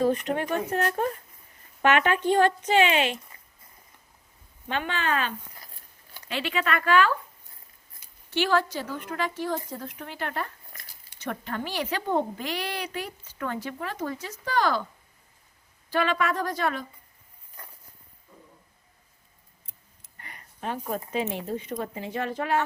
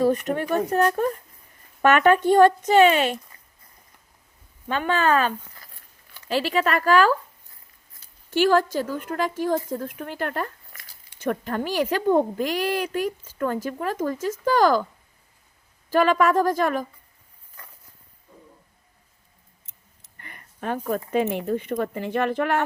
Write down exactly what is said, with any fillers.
দুষ্টুমি করছে দেখো, পাটা কি হচ্ছে? মাম্মা এইদিকে তাকাও, কি হচ্ছে? দুষ্টুটা কি হচ্ছে? দুষ্টুমিটা ওটা ছোট্টামি এসে বকবে। তুই স্টোনচিপ গুলো তুলছিস তো? চলো পা ধোবে, চলো। করতে নেই, দুষ্টু করতে নেই, চলো চলো।